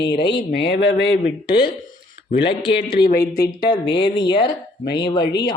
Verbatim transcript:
நீரை மேவவே விட்டு விளக்கேற்றி வைத்திட்ட வேதியர் மெய்வழி